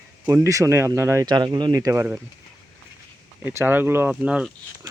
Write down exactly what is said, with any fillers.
কন্ডিশনে আপনারা এই চারাগুলো নিতে পারবেন। এই চারাগুলো আপনার